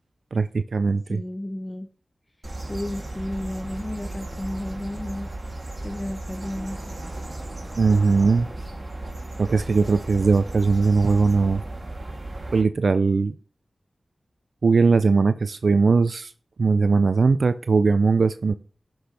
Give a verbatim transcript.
prácticamente. Sí, sí, sí, además de recomendaciones, es de vacaciones. Ujú. Lo que es que yo creo que desde vacaciones yo no juego nada. Pues literal, jugué en la semana que estuvimos como en Semana Santa, que jugué a Among Us con,